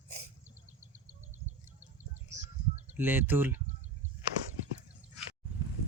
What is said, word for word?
লে তুল।